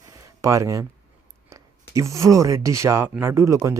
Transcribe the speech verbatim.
பாருங்கள், இவ்வளோ ரெட்டிஷாக நடுவில் கொஞ்சம்